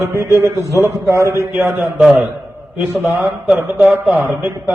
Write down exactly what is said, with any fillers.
ਅਰਬੀ ਦੇ ਵਿੱਚ ਜ਼ੁਲਫਕਾਰ ਵੀ ਕਿਹਾ ਜਾਂਦਾ ਹੈ। ਇਸਲਾਮ ਧਰਮ ਦਾ ਧਾਰਮਿਕ